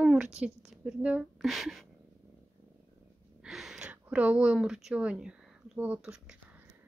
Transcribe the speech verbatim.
Мурчите теперь, да? Хоровое мурчание. Золотушки.